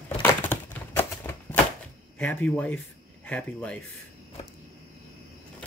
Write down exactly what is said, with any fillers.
Happy wife, happy life.